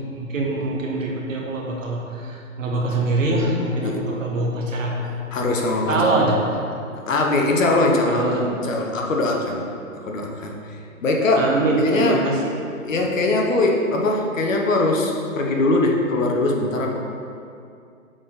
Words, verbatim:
Mungkin mungkin berikutnya aku nggak bakal nggak bakal sendirian, mungkin aku bakal bawa pacar aku. Harus sama pacar. Kalau ada pacar. Amin, insya Allah, insya Allah, insya Allah. Aku doakan, aku doakan. Baik Kak, Amin. Kayaknya, ya kayaknya aku apa? Kayaknya aku harus pergi dulu deh, keluar dulu sebentar aku.